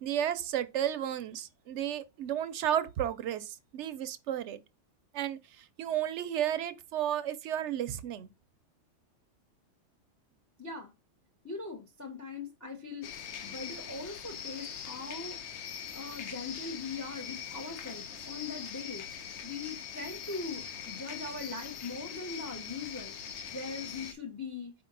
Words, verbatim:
They are subtle ones. They don't shout progress, they whisper it. And you only hear it for if you are listening. Yeah, you know, sometimes I feel weather also tests how uh, gentle we are with ourselves. On that day, we tend to judge our life more than the usual, where we should be,